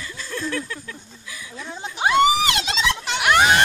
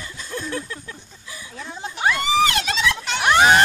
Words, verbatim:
Ayan na naman.